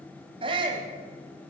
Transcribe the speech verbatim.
Hey!